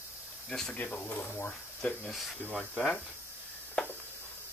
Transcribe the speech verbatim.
just to give it a little more thickness, like that.